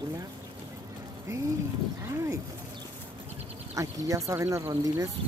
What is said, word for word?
Hola. Hey, hi. Aquí ya saben los rondines